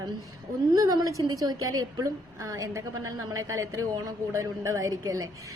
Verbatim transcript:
ഒന്ന് നമ്മൾ ചിന്തിച്ചു നോക്കിയാൽ എപ്പോഴും എന്തൊക്കെ പറഞ്ഞാലും നമ്മളെക്കാൾ എത്രയോ ഓണം കൂടുതലുണ്ടതായിരിക്കും അല്ലേ.